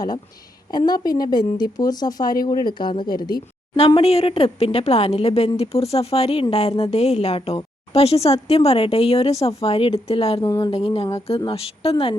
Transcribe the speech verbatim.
സ്ഥലം. എന്നാൽ പിന്നെ ബന്ദിപ്പൂർ സഫാരി കൂടി എടുക്കാമെന്ന് കരുതി. നമ്മുടെ ഈ ഒരു ട്രിപ്പിൻ്റെ പ്ലാനിൽ ബന്ദിപ്പൂർ സഫാരി ഉണ്ടായിരുന്നതേ ഇല്ല കേട്ടോ. പക്ഷെ സത്യം പറയട്ടെ, ഈ ഒരു സഫാരി എടുത്തില്ലായിരുന്നു എന്നുണ്ടെങ്കിൽ ഞങ്ങൾക്ക് നഷ്ടം തന്നെ.